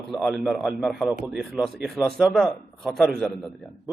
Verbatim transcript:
alimler, alimler halakul ihlas. İhlaslar da hatar üzerindedir yani.